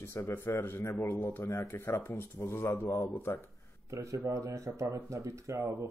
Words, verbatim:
sebe fér, že nebolo to nejaké chrapunstvo zozadu alebo tak. Pre teba nejaká pamätná bitka alebo